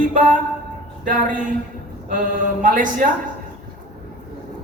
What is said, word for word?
tiba dari uh, Malaysia